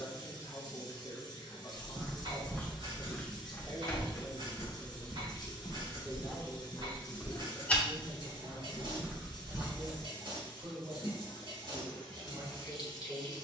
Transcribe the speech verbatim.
household affairs, but prime politicians strategies always blend in with their workers. They navigate emergencies every day and supply solutions at high altitude, further west, to United States, Spain,